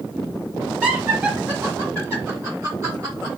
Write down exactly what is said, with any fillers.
(no speech)